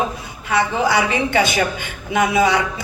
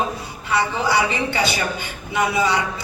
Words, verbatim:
ಹಾಗೂ ಅರವಿಂದ್ ಕಶ್ಯಪ್. ನಾನು